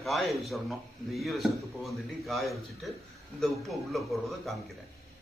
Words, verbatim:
காய வச்சிடணும். இந்த ஈர சத்து போக தண்ணி காய வச்சுட்டு இந்த உப்பு உள்ளே போடுறதை காமிக்கிறேன்.